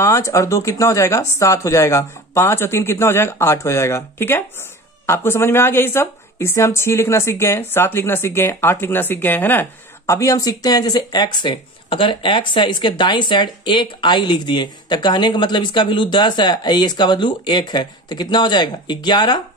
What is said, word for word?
पांच और दो कितना हो जाएगा, सात हो जाएगा। पांच और तीन कितना हो जाएगा, आठ हो जाएगा। ठीक है, आपको समझ में आ गया ये सब। इससे हम छह लिखना सीख गए, सात लिखना सीख गए, आठ लिखना सीख गए, है ना। अभी हम सीखते हैं जैसे एक्स है, अगर एक्स है इसके दाईं साइड एक आई लिख दिए तो कहने का मतलब इसका वैल्यू दस है, इसका वैल्यू एक है, तो कितना हो जाएगा, ग्यारह।